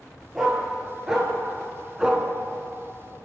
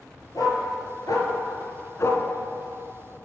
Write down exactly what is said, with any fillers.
(no speech)